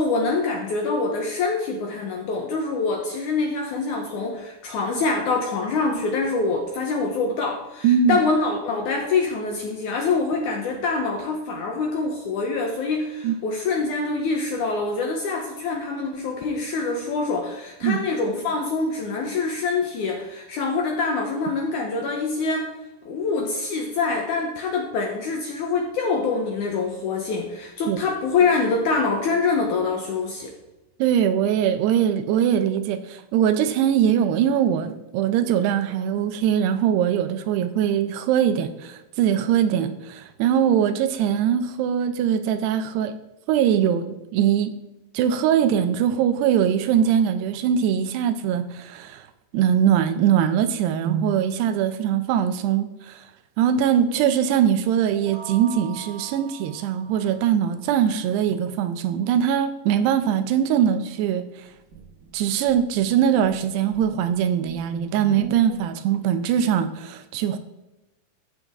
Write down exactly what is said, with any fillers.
我能感觉到我的身体不太能动，就是我其实那天很想从床下到床上去，但是我发现我做不到。但我嗯脑脑袋非常的清醒，而且我会感觉大脑它反而会更活跃，所以嗯我瞬间就意识到了。我觉得下次劝他们的时候可以试着说说，他嗯那种放松只能是身体上或者大脑上能感觉到一些雾气在，但它的本质其实会调动你那种活性，就对。它不会让你的大脑真正的得到休息。对，我也我也我也理解。我之前也有过，因为我我的酒量还 OK，然后我有的时候也会喝一点，自己喝一点。然后我之前喝就是在家喝，会有一就喝一点之后，会有一瞬间感觉身体一下子暖暖暖了起来，然后一下子非常放松。然后，但确实像你说的，也仅仅是身体上或者大脑暂时的一个放松，但它没办法真正的去，只是只是那段儿时间会缓解你的压力，但没办法从本质上去